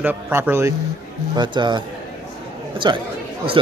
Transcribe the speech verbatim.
it up properly, but uh, that's all right.